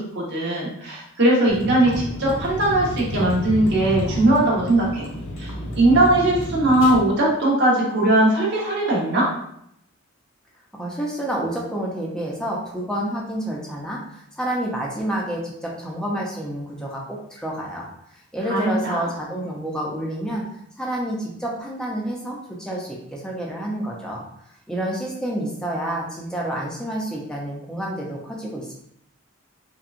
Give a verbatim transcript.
거든. 그래서 인간이 직접 판단할 수 있게 만드는 게 중요하다고 생각해. 인간의 실수나 오작동까지 고려한 설계 사례가 있나? 어, 실수나 오작동을 대비해서 두 번 확인 절차나 사람이 마지막에 직접 점검할 수 있는 구조가 꼭 들어가요. 예를 들어서 다행이다. 자동 경보가 울리면 사람이 직접 판단을 해서 조치할 수 있게 설계를 하는 거죠. 이런 시스템이 있어야 진짜로 안심할 수 있다는 공감대도 커지고 있습니다.